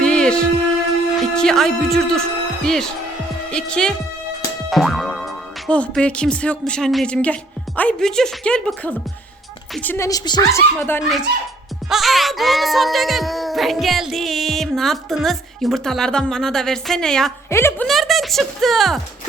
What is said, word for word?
Bir. İki. Ay Bücür dur. Bir. İki. Oh be, kimse yokmuş anneciğim, gel. Ay Bücür gel bakalım. İçinden hiçbir şey çıkmadı anneciğim. Aa Doğan'ı sattı gel. Ben geldim. Ne yaptınız? Yumurtalardan bana da versene ya. Elif bu nereden çıktı?